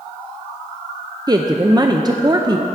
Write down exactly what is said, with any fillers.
He had given money to poor people.